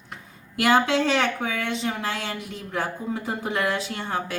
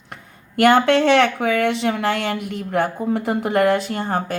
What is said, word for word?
यहाँ पे है एक्वेरियस, जेमिनी एंड लिब्रा। कुंभ मिथुन तुला राशि यहाँ पे